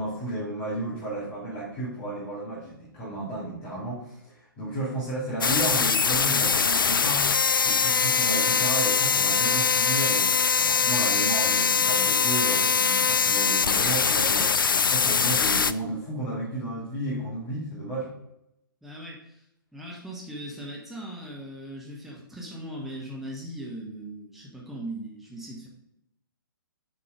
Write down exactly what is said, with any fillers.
m'en fous, j'avais mon maillot, tu vois, là, je me rappelle la queue pour aller voir le match, j'étais comme un dingue, littéralement. Donc, tu vois, je pensais là, c'est la meilleure. Qu'on a vécu dans notre vie et qu'on oublie, c'est dommage. Bah ouais, alors, je pense que ça va être ça. Hein. Euh, je vais faire très sûrement un voyage en Asie, euh, je sais pas quand, mais je vais essayer de faire